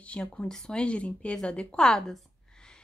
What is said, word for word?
tinha condições de limpeza adequadas.